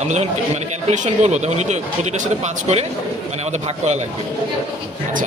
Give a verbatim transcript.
আমরা যখন মানে ক্যালকুলেশন করবো তখন কিন্তু প্রতিটার সাথে পাঁচ করে মানে আমাদের ভাগ করা লাগবে। আচ্ছা